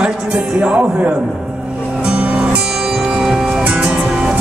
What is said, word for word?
Ich möchte den Trial hören.